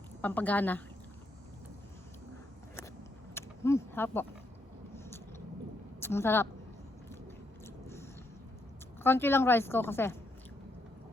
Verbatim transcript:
pampagana. Hmm, sarap po. Ang sarap. Konti lang rice ko kasi